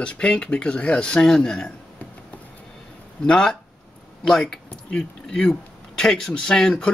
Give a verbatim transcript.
It's pink because it has sand in it. Not like you you take some sand, put